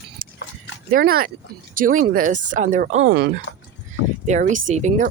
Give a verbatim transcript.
they're not doing this on their own. They're receiving their